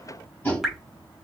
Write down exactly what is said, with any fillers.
(no speech)